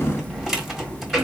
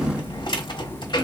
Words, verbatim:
(no speech)